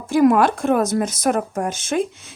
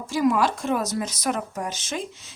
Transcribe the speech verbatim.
Примарк, розмір сорок перший,